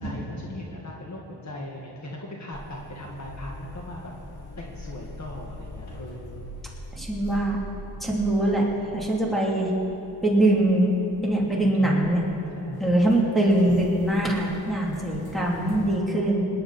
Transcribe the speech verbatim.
ใจนะฉันเห็นนะนางเป็นโรคหัวใจอะไรเงี้ยแกนางก็ไปผ่าตัดไปทำบายพาสแล้วก็มาแบบแต่งสวยต่ออะไรเงี้ยเออฉันว่าฉันรู้แหละแล้วฉันจะไปไปดึงไอเนี่ยไปดึงหนังเนี่ยเออให้มันตึงดึงหน้าอย่างศัลยกรรมให้มันดีขึ้น